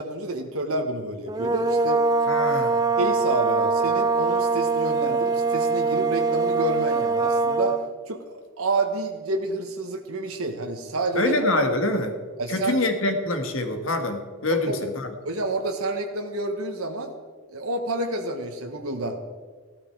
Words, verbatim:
önce de editörler bunu böyle yapıyordu. İşte şeyi sağlıyorlar. Senin onun sitesini yönlendirip sitesine girip reklamını görmen yani. Aslında çok adice bir hırsızlık gibi bir şey. Hani sadece öyle galiba değil mi? Yani kötü sen... niyetli bir şey bu. Pardon. Böldüm seni. Pardon. Hocam orada sen reklamı gördüğün zaman o para kazanıyor işte Google'dan.